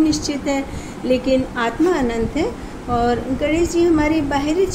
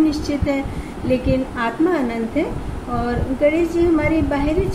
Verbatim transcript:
निश्चित है, लेकिन आत्मा अनंत है। और गणेश जी हमारे बाहरी